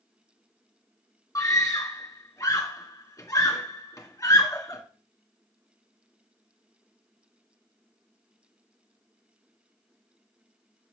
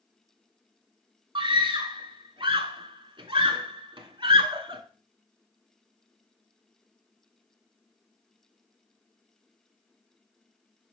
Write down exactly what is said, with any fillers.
(no speech)